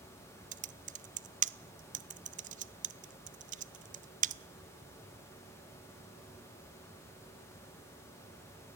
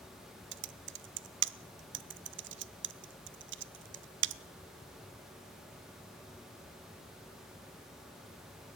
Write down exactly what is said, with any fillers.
(no speech)